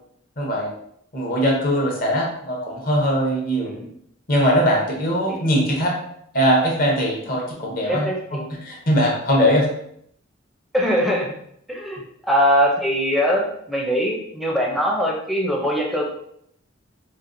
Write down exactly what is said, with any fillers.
Như vậy, vô gia cư rồi xã nó cũng hơi hơi nhiều, nhưng mà nếu bạn, kiểu, nhìn trên tháp, à, Eiffel thì thôi chắc cũng đẹp á, nhưng mà hông để ý. Ờ, thì á, mình nghĩ như bạn nói thôi, cái người vô gia cư